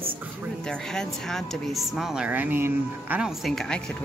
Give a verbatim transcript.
It's crazy. Their heads had to be smaller. I mean, I don't think I could